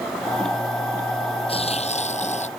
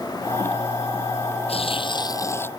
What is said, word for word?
(no speech)